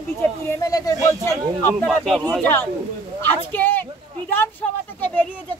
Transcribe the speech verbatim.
বিজেপির এমএলএদের বলছেন আপনারা বেরিয়ে যান। আজকে বিধানসভা থেকে বেরিয়ে যেতে